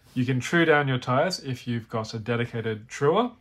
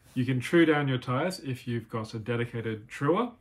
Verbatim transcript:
You can true down your tyres if you've got a dedicated truer,